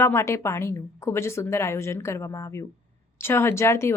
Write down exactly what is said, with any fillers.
માટે પાણીનું ખૂબ જ સુંદર આયોજન કરવામાં આવ્યું. છ હજારથી